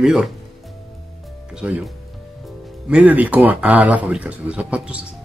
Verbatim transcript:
consumidor, que soy yo, me dedico a, a la fabricación de zapatos.